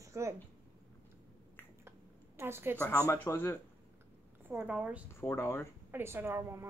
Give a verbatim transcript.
Good. That's good. For how much was it? Four dollars. Four dollars? I already started our Walmart.